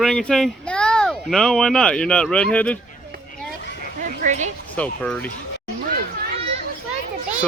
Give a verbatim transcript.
Orangutan? No. No, why not? You're not redheaded? They're, they're pretty. So pretty.